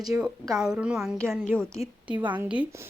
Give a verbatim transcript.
जे गावावरून वांगी आणली होती ती वांगी